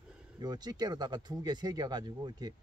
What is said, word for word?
요 집게로다가 두 개, 세 개 가지고 이렇게